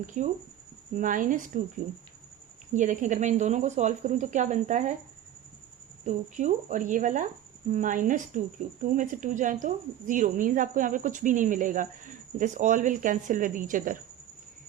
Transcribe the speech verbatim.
Cube minus two cube, ये देखें अगर मैं इन दोनों को सॉल्व करूँ तो क्या बनता है, टू क्यूब और ये वाला माइनस टू क्यूब, टू में से टू जाए तो ज़ीरो, मीन्स आपको यहाँ पे कुछ भी नहीं मिलेगा, this all will cancel with each other.